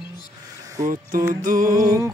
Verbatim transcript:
কত দুঃখ